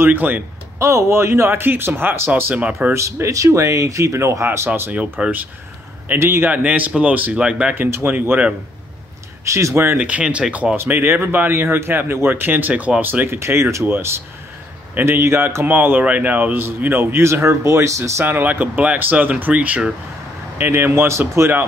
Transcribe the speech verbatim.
Hillary Clinton. Oh, well, you know, I keep some hot sauce in my purse. Bitch, you ain't keeping no hot sauce in your purse. And then you got Nancy Pelosi, like back in twenty, whatever. She's wearing the kente cloths. Made everybody in her cabinet wear kente cloths so they could cater to us. And then you got Kamala right now, you know, using her voice and sounding like a black Southern preacher. And then wants to put out